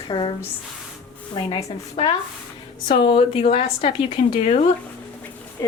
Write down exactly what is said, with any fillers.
curves lay nice and flat. So the last step you can do